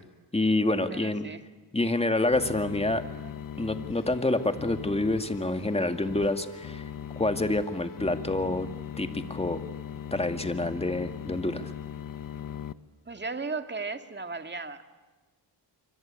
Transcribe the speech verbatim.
Y bueno, y Bueno, en, sí. y en general la gastronomía, no, no tanto de la parte donde tú vives, sino en general de Honduras, ¿cuál sería como el plato típico tradicional de, de Honduras? Pues yo digo que es la baleada.